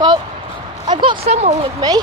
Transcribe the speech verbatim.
Well, I've got someone with me.